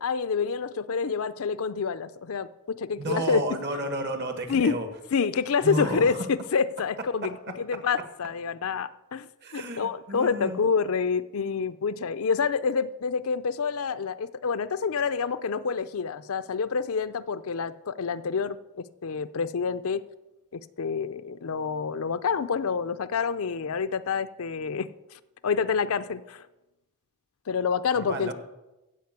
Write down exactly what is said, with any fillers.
ay, deberían los choferes llevar chaleco antibalas. O sea, pucha, ¿qué clase No, de... no, no, no, no, no te Sí, creo. sí, ¿qué clase de sugerencia es No, esa? Es como que, ¿qué te pasa? Digo, nada. ¿Cómo, cómo se te no. ocurre? Y, y, pucha, y o sea, desde, desde que empezó la, la- esta, bueno, esta señora digamos que no fue elegida, o sea, salió presidenta porque la, el anterior este, presidente este, lo, lo vacaron, pues lo, lo sacaron y ahorita está, este, ahorita está en la cárcel. Pero lo vacaron Qué porque el, malo.